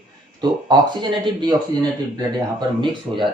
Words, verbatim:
तो oxygenated deoxygenated blood यहाँ पर मिक्स हो जाता